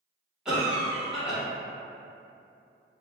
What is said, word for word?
(no speech)